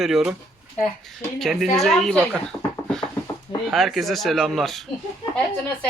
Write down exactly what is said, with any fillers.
veriyorum. Heh, kendinize iyi bakın. Herkese selamlar.